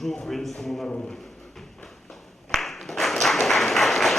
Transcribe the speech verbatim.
українському народу.